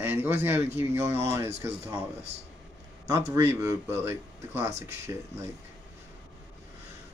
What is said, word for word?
And the only thing I've been keeping going on is because of Thomas. Not the reboot, but like the classic shit. Like